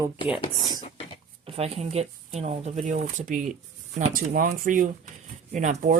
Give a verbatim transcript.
get, if I can get, you know, the video to be not too long for you, you're not bored.